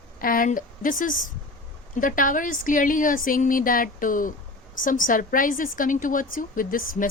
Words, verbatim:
And this is, the tower is clearly here saying me that uh, some surprise is coming towards you with this message.